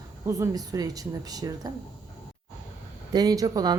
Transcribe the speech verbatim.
uzun bir süre içinde pişirdim. Deneyecek olan